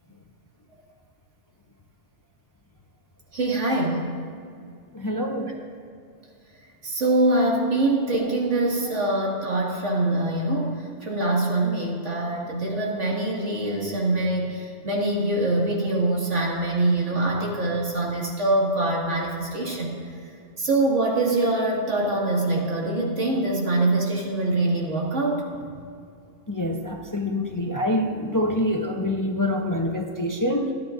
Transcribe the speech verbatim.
Hey, hi. Hello. So I've been thinking this uh, thought from uh, you know from last one week that there were many reels and many many uh, videos and many you know articles on this term called manifestation. So what is your thought on this? Like, uh, do you think this manifestation will really work out? Yes, absolutely. I totally a believer of manifestation.